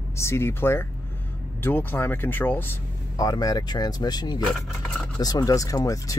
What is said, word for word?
C D player, dual climate controls, automatic transmission. You get this one does come with two